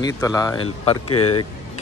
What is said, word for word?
Bonito la, el parque